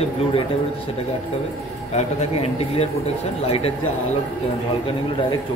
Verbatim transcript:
গ্লুড এটা বেরোচ্ছে সেটাকে আটকাবে। আর একটা থাকে অ্যান্টি গ্লিয়ার প্রোটেকশন, লাইটের যে আলো ঝলকানিগুলো ডাইরেক্ট